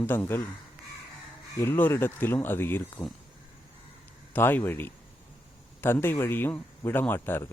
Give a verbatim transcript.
சொந்தங்கள் எல்லோரிடத்திலும் அது இருக்கும். தாய் வழி, தந்தை வழியும் விடமாட்டார்கள்.